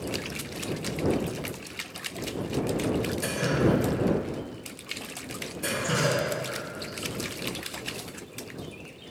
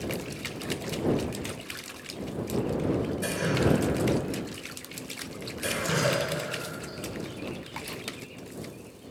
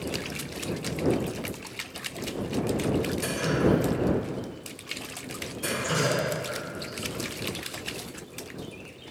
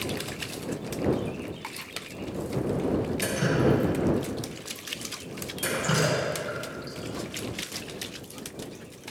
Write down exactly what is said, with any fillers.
(no speech)